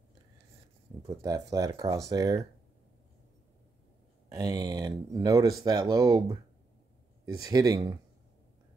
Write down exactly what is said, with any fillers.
And put that flat across there. And notice that lobe is hitting